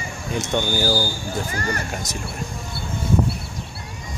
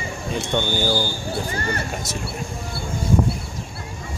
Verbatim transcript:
el torneo de fútbol acá en Siloé.